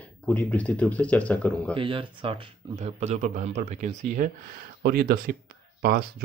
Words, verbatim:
पूरी विस्तृत रूप से चर्चा करूंगा। एक हजार साठ पदों पर पर वैकेंसी है और ये दसवीं पास